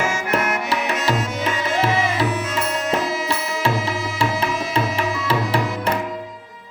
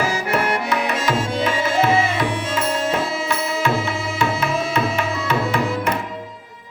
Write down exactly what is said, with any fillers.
(no speech)